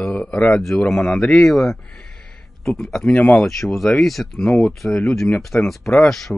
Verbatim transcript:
радио Романа Андреева. Тут от меня мало чего зависит, но вот люди меня постоянно спрашивают.